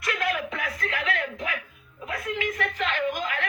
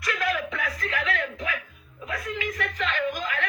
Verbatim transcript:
Tu es dans le plastique avec les boîtes. Voici mille sept cents euros. Allez